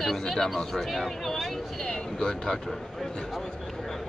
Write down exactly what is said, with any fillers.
doing the demos right now. You can go ahead and talk to her.